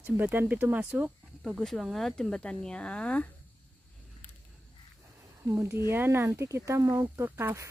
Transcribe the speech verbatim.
Jembatan pintu masuk bagus banget jembatannya. Kemudian nanti kita mau ke kafe.